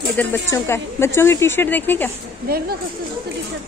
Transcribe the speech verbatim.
इधर बच्चों का है, बच्चों की टी शर्ट देखें क्या, देख लो सस्ती सस्ती टी शर्ट।